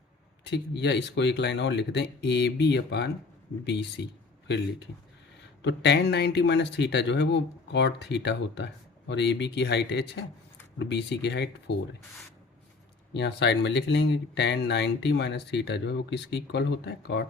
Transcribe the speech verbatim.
ठीक, या इसको एक लाइन और लिख दें, A B upon B C, फिर लिखें तो टेन नाइन्टी माइनस थीटा जो है वो कॉट थीटा होता है, और ए बी की हाइट एच है और बी सी की हाइट फोर है। यहाँ साइड में लिख लेंगे कि टेन नाइन्टी माइनस थीटा जो है वो किसकी इक्वल होता है, कॉट